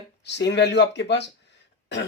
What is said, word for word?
same value आपके पास